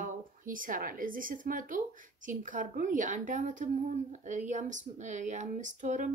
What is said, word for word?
ይሰራል እዚህ ስትመጡ ሲም ካርዱን የአንድ አመትም ሆነ የአምስት የአምስት ወርም